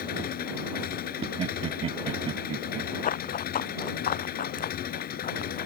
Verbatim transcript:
(no speech)